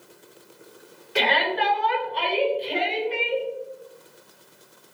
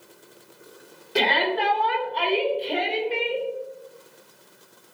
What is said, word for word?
ten dollars? Are you kidding me?